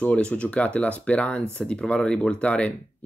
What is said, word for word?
le sue giocate la speranza di provare a rivoltare